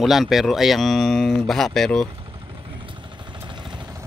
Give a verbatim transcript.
ulan pero ay ang baha pero